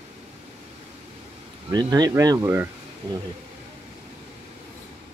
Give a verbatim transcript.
Midnight Rambler.